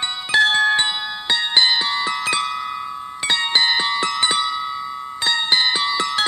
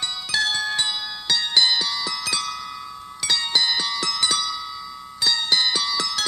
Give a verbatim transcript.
(no speech)